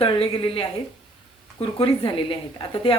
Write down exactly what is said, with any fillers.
तळले गेलेले आहेत, कुरकुरीत झालेले आहेत. आता ते